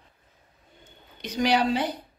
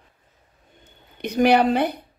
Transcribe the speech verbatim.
इसमें अब मैं